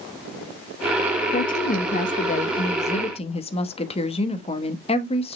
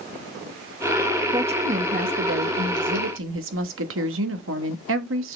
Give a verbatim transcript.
Fortune then passed the day in exhibiting his musketeer's uniform in every